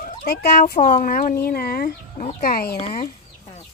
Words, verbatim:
ได้เก้าฟองนะวันนี้นะน้องไก่นะ